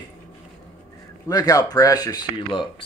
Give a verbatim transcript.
Look how precious she looks.